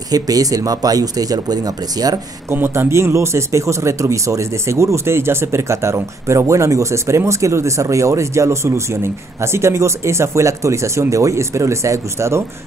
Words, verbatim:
G P S, el mapa ahí ustedes ya lo pueden apreciar, como también los espejos retrovisores. De seguro ustedes ya se percataron, pero bueno amigos, esperemos que los desarrolladores ya lo solucionen. Así que amigos, esa fue la actualización de hoy, espero les haya gustado.